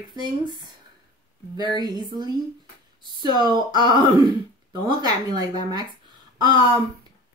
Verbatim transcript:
things very easily. So, um, don't look at me like that, Max. Um,